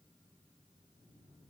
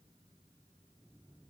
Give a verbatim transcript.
(no speech)